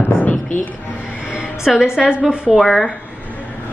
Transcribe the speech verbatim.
sneak peek. So this says before